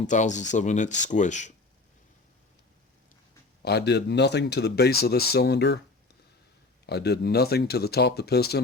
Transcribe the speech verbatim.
thousandths of an inch squish. I did nothing to the base of this cylinder. I did nothing to the top of the piston.